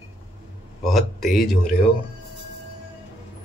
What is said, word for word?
बहुत तेज हो रहे हो।